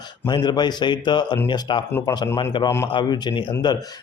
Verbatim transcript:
મહેન્દ્રભાઈ સહિત અન્ય સ્ટાફનું પણ સન્માન કરવામાં આવ્યું, જેની અંદર